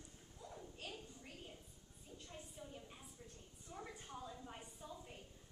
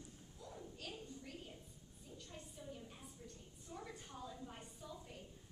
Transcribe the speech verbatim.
Ooh, ingredients. Zinc trisodium aspartate, sorbitol, and bisulfate.